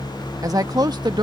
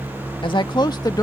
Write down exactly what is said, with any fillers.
As I closed the door,